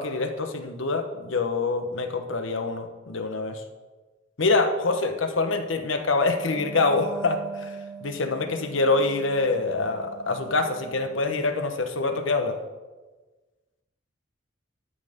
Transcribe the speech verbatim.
aquí directo, sin duda, yo me compraría uno de una vez. Mira, José, casualmente me acaba de escribir Gabo diciéndome que si quiero ir eh, a, a su casa, si quieres puedes ir a conocer su gato que habla.